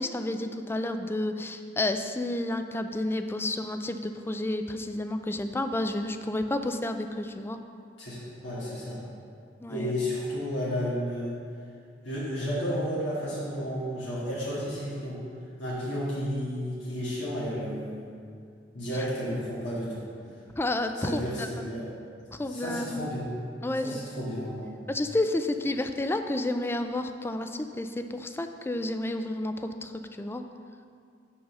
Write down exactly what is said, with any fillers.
Je t'avais dit tout à l'heure de euh, si un cabinet bosse sur un type de projet précisément que j'aime pas, bah je, je pourrais pas bosser avec eux, tu vois. Ouais. Et surtout, elle a une... je- J'adore la façon dont, genre, elle choisit ses clients. Un client qui, qui est chiant, elle, euh, direct, elle le prend pas du tout. Ah, C'est trop bien, personne, euh, trop ça, c'est bien. trop bien. Ouais, Ça, c'est c'est trop bien, ouais. bah, tu sais, c'est cette liberté-là que j'aimerais avoir par la suite et c'est pour ça que j'aimerais ouvrir mon propre truc, tu vois.